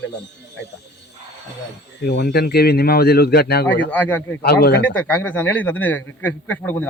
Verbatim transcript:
ಆಯ್ತಾ. ಈಗ one ten K V ನಿಮ್ಮ ಅವಧಿಯಲ್ಲಿ ಉದ್ಘಾಟನೆ ಆಗ್ಬೋದು? ಖಂಡಿತ. ಕಾಂಗ್ರೆಸ್ ನಾನು ಹೇಳಿದ್ರೆ ಅದನ್ನೇ ರಿಕ್ವೆಸ್ಟ್ ಮಾಡ್ಕೊಂಡು